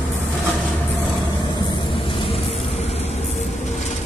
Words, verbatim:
(no speech)